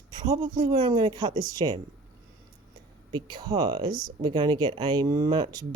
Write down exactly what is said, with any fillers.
probably where I'm going to cut this gem, because we're going to get a much